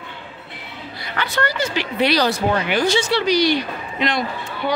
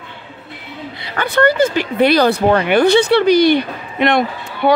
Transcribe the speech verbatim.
I'm sorry this video is boring. It was just gonna be, you know, horror.